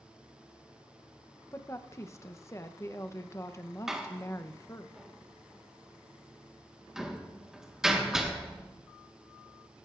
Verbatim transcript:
But Baptista said the elder daughter must marry first.